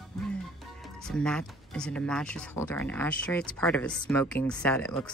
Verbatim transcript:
There's a mat. Is it a mattress holder and ashtray? It's part of a smoking set, it looks